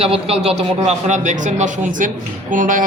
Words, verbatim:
যাবৎকাল যত মোটর আপনারা দেখছেন বা শুনছেন কোনোটাই